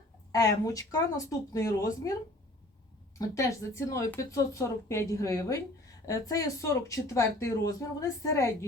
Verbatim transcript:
Емочка, наступний розмір, теж за ціною п'ятсот сорок п'ять гривень. Це є сорок четвертий розмір, вони середні